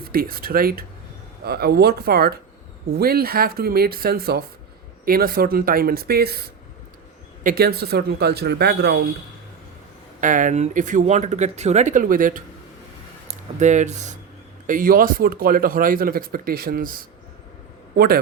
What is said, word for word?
taste, right? Uh, a work of art will have to be made sense of in a certain time and space, against a certain cultural background, and if you wanted to get theoretical with it, there's, Yoss would call it a horizon of expectations, whatever.